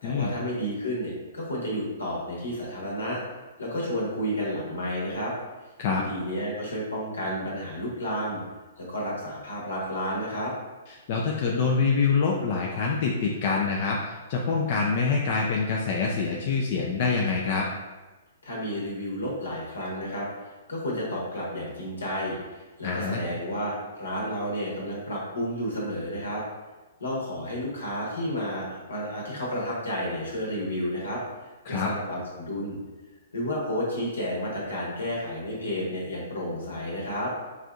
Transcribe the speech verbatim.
แต่ว่าถ้าไม่ดีขึ้นเนี่ยก็ควรจะหยุดตอบในที่สาธารณะแล้วก็ชวนคุยกันหลังไมค์นะครับวิธีครับ นี้ก็ช่วยป้องกันปัญหาลุกลามแล้วก็รักษาภาพลักษณ์ร้านนะครับ แล้วถ้าเกิดโดนรีวิวลบหลายครั้งติดติดกันนะครับจะป้องกันไม่ให้กลายเป็นกระแสเสียชื่อเสียงได้ยังไงครับถ้ามีรีวิวลบหลายครั้งนะครับก็ควรจะตอบกลับอย่างจริงใจแล้วก็แสดอ่าฮะงว่าร้านเราเนี่ยกำลังปรับปรุงอยู่เสมอนะครับเราขอให้ลูกค้าที่มาที่เขาประทับใจเนี่ยช่วยรีวิวนะครับเพื่ครับอสร้างความสมดุลหรือว่าโพสต์ชี้แจงมาตรการแก้ไขในเพจเนี่ยอย่างโปร่งใสนะครับ